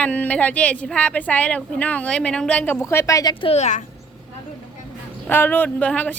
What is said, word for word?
อันไม่เท่าเจ๊สิพาไปไซส์แล้วพี่น้องเอ้ยแม่น้องเดือนกับบุเคยไปจักเถื่อเราลุ่นเบอร์ห้าก็